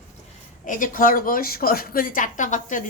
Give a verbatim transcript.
এই যে খরগোশ খরগোশে চারটা বাচ্চা